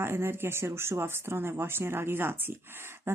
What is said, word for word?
energia się ruszyła w stronę właśnie realizacji.